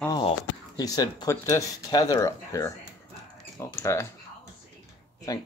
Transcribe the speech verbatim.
Oh, he said put this tether up here. Okay. Thank